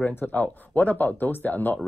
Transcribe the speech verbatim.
rented out. What about those that are not